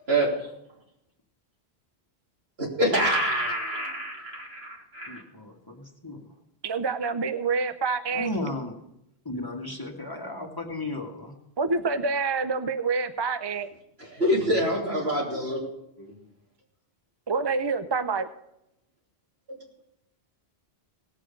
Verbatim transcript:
เออYou got that big red fire egg. Mm. Get out this shit. Y'all fucking me up. What you say, Dad? Them big red fire eggs. He said, I'm talking about those. What they here? Talking about